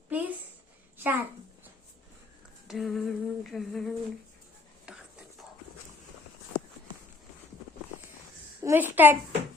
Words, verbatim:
Please start. Dun, dun. Mister